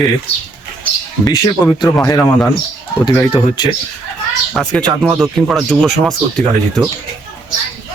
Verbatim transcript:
বিশে পবিত্র মাহে রমাদান অতিবাহিত হচ্ছে। আজকে চাঁদমোহা দক্ষিণ পাড়া যুব সমাজ কর্তৃক আয়োজিত